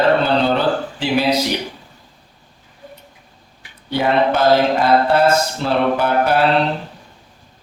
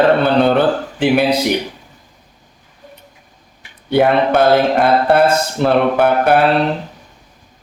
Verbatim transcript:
menurut dimensi. Yang paling atas merupakan